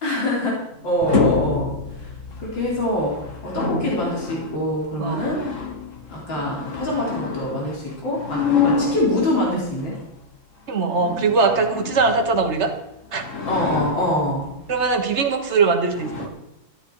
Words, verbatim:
어, 어, 어. 그렇게 해서 어, 떡볶이도 만들 수 있고 그러면은 아까 포장 같은 것도 만들 수 있고 아, 치킨 무도 만들 수 있네. 뭐, 어, 그리고 아까 고추장을 샀잖아 우리가. 어, 어, 어. 그러면은 비빔국수를 만들 수 있어.